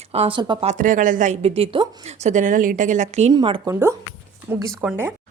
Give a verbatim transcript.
ಸ್ವಲ್ಪ ಪಾತ್ರೆಗಳೆಲ್ಲ ಬಿದ್ದಿತ್ತು. ಸೊ ಅದನ್ನೆಲ್ಲ ನೀಟಾಗೆಲ್ಲ ಕ್ಲೀನ್ ಮಾಡಿಕೊಂಡು ಮುಗಿಸ್ಕೊಂಡೆ.